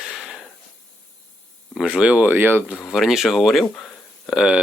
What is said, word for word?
Можливо, я раніше говорив,